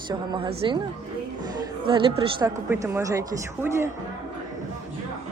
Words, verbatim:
з цього магазину. Взагалі прийшла купити, може, якісь худі.